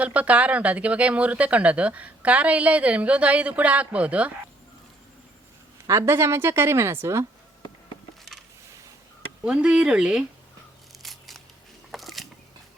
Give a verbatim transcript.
ಸ್ವಲ್ಪ ಖಾರ ಉಂಟು, ಅದಕ್ಕೆ ಇವಾಗ ಮೂರು ತಗೊಂಡದ್ದು. ಖಾರ ಇಲ್ಲ ಇದ್ರೆ ನಿಮಗೆ ಒಂದು ಐದು ಕೂಡ ಹಾಕ್ಬೋದು. ಅರ್ಧ ಚಮಚ ಕರಿಮೆಣಸು, ಒಂದು ಈರುಳ್ಳಿ,